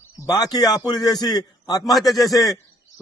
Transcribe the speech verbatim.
బాకీ అప్పులు చేసి ఆత్మహత్య చేసే